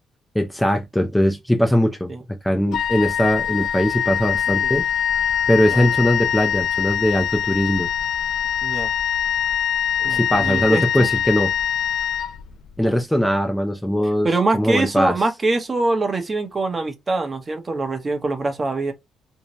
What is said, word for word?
Exacto, entonces sí pasa mucho. Sí. Acá en, en esta, en el país sí pasa bastante, pero es en zonas de playa, en zonas de alto turismo. Ya. Sí No. pasa, ¿Y o el sea, no te puedo resto? decir que no. En el resto nada, hermano, Pero somos, más somos que amor y eso, más paz. que eso lo reciben con amistad, ¿no es cierto? Lo reciben con los brazos abiertos.